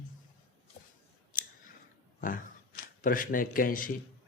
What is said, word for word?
प्रश्न एक्क्याऐंशी